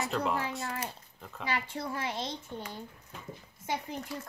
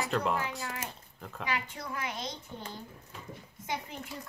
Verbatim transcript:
Monster box. Not, okay. Not two hundred eighteen. Except for two